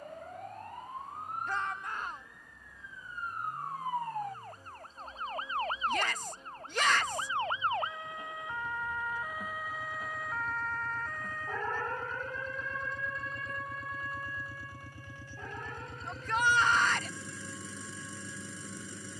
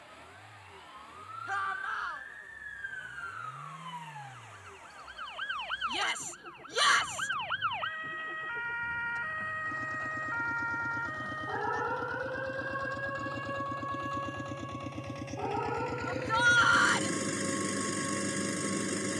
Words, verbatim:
Come on! Yes! Yes! Oh, God!